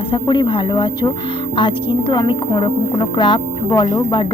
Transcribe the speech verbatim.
আশা করি ভালো আছো। আজ কিন্তু আমি কোনো রকম কোনো ক্রাফট বলো বা